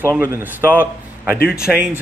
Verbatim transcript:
longer than the stock. I do change